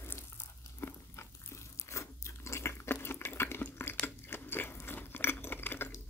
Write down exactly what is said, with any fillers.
(no speech)